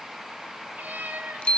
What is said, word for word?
(no speech)